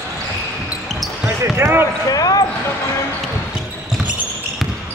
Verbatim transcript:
Down, down.